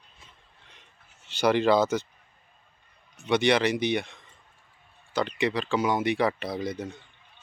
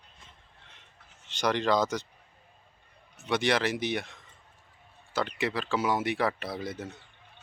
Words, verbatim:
ਸਾਰੀ ਰਾਤ ਵਧੀਆ ਰਹਿੰਦੀ ਆ, ਤੜਕੇ ਫਿਰ ਕਮਲਾਉਂਦੀ ਘੱਟ ਆ ਅਗਲੇ ਦਿਨ।